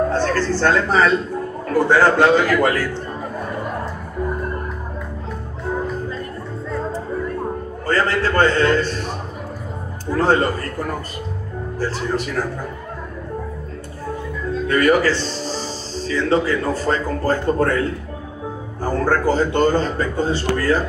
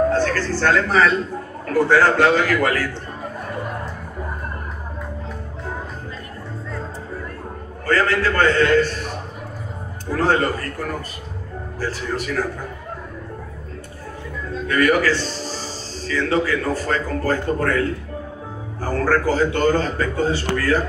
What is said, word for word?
Así que si sale mal, ustedes aplauden igualito. Obviamente pues es uno de los íconos del señor Sinatra, debido a que siendo que no fue compuesto por él, aún recoge todos los aspectos de su vida